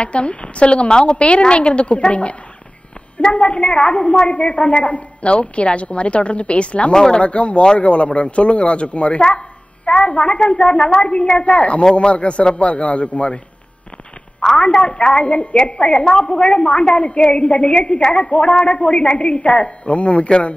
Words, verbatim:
வணக்கம் சொல்லுங்கம்மா உங்க பேர் என்னங்கிறது கூப்பிடுறீங்க ராஜகுமாரி பேசுறேன் மேடம். ஓகே ராஜகுமாரி தொடர்ந்து பேசலாம். வணக்கம் வாழ்க வளமுடன். சொல்லுங்க ராஜகுமாரி. சார் வணக்கம் சார், நல்லா இருக்கீங்களா சார்? அமோகமா இருக்கேன், சிறப்பா இருக்கேன் ராஜகுமாரி. ஆண்டாள் எல்லா புகழும் ஆண்டாளுக்கு. இந்த நிகழ்ச்சிக்காக கோடாட கோடி நன்றிங்க சார். ரொம்ப மிக்க நன்றி.